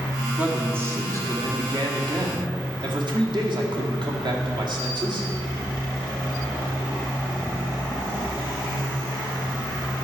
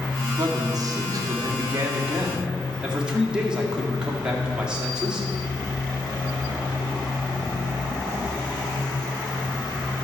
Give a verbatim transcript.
Struggling ceased and then began again, and for three days I couldn't come back to my senses.